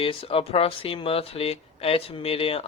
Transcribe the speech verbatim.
is approximately eight million